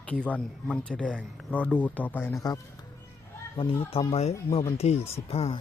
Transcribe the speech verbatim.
กี่วันมันจะแดงรอดูต่อไปนะครับวันนี้ทำไว้เมื่อวันที่สิบห้า